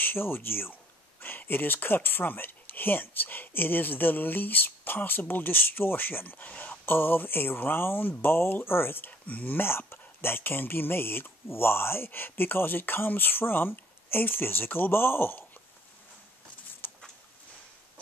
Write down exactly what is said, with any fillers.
showed you. It is cut from it. Hence, it is the least possible distortion of a round ball earth map that can be made. Why? Because it comes from a physical ball.